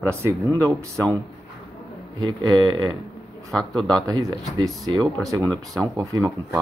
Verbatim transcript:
para a segunda opção, é, é, Factor Data Reset. Desceu para a segunda opção, confirma com